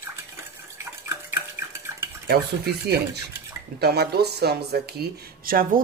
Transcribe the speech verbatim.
É o suficiente. Então, adoçamos aqui. Já vou